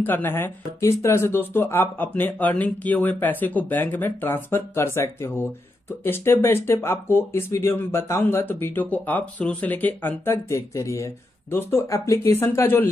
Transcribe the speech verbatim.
करना है और किस तरह से दोस्तों आप अपने अर्निंग किए हुए पैसे को बैंक में ट्रांसफर कर सकते हो। तो स्टेप बाय स्टेप आपको इस वीडियो में बताऊंगा, तो वीडियो को आप शुरू से लेके अंत तक देखते रहिए। दोस्तों एप्लीकेशन का जो